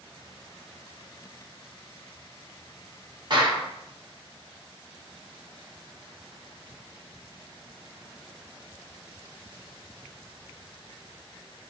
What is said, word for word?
(no speech)